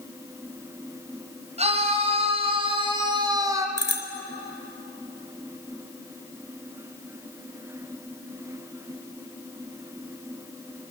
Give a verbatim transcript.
(no speech)